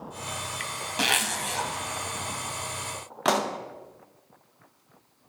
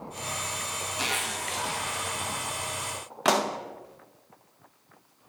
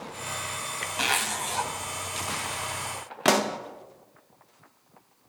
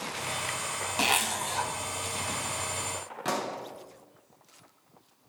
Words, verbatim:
(no speech)